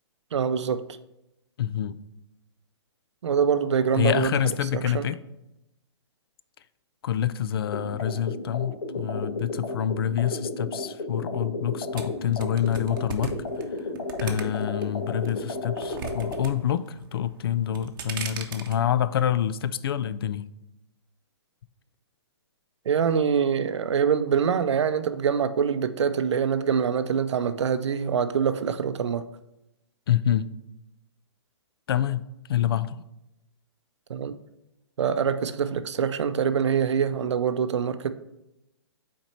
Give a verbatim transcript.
آه بالضبط. اهم. وده برضه diagram هي بعد ما أنت آخر step كانت هتextraction. إيه؟ collect the resultant uh, data from previous steps for all blocks to obtain the binary watermark. Um, previous steps for all block to obtain the binary watermark. هقعد أكرر الستبس دي ولا إيه الدنيا؟ يعني هي بال- بالمعنى يعني أنت بتجمع كل البتات اللي هي ناتجة من العمليات اللي أنت عملتها دي، وهتجيب لك في الآخر watermark. مهم. تمام، اللي بعده. تمام. فركز كده في الإكستراكشن، تقريبا هي هي عندك برضه watermark.